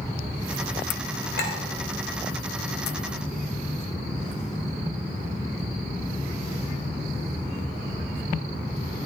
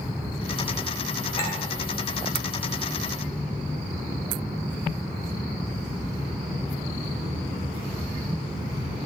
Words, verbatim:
(no speech)